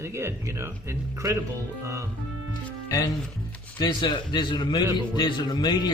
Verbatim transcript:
And again, you know, incredible. Um, and there's a there's an immediate there's an immediate.